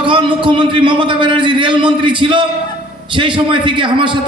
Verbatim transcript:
যখন মুখ্যমন্ত্রী মমতা ব্যানার্জি রেলমন্ত্রী ছিল সেই সময় থেকে আমার সাথে